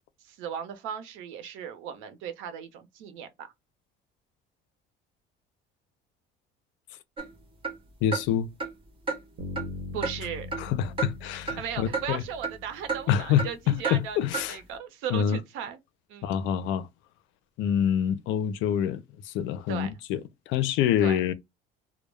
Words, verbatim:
死亡的方式也是我们对他的一种纪念吧。耶稣？不是，没有，不要说我的答案都不想，你就继续按照你的那个思路去猜。嗯，嗯好好好，嗯，欧洲人死了很久，他是